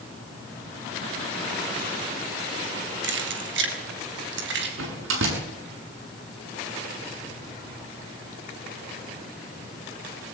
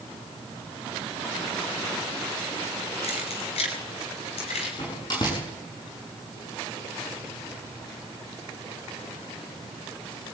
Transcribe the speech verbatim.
(no speech)